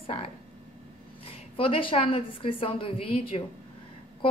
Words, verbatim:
Vou deixar na descrição do vídeo